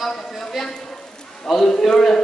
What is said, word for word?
Ethiopia. Ethiopia.